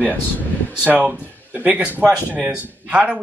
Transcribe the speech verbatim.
this. So the biggest question is, how do we